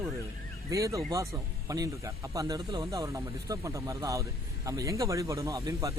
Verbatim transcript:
ஒரு வேத உபாசம் பண்ணிட்டு இருக்கார். அப்போ அந்த இடத்துல வந்து அவர் நம்ம டிஸ்டர்ப் பண்ணுற மாதிரி தான் ஆகுது. நம்ம எங்கே வழிபடணும் அப்படின்னு பார்த்து